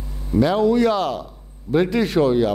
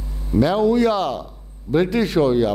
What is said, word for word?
मैं हूँ या ब्रिटिश हो या